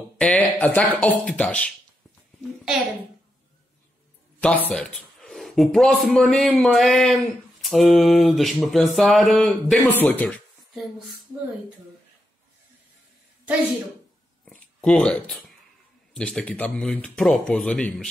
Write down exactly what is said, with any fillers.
É ataque ao fetiche. Era. Tá certo. O próximo anime é... Uh, Deixa-me pensar... Uh, Demon Slayer. Demon Slayer. Tá giro. Correto. Este aqui está muito pro para os animes.